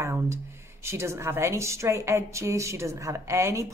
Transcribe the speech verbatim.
She doesn't have any straight edges. She doesn't have any